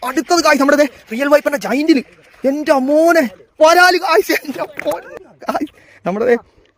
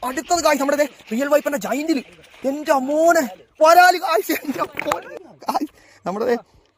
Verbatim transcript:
അടുത്തത് കായ്സ് നമ്മുടെ റിയൽ വൈപ്പറിന്റെ ജൈന്റില് എന്റെ മോനെ വരാല് കായ്സ്, എന്റെ നമ്മുടെ